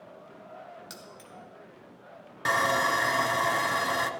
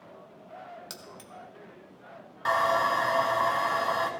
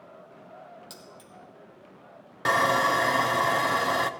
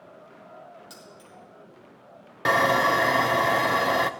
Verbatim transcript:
(no speech)